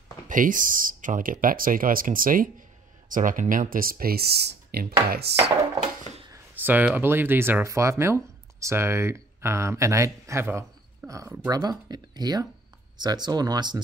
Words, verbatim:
piece, trying to get back so you guys can see, so that I can mount this piece in place. So I believe these are a five mil, so um, and I have a uh, rubber here, so it's all nice and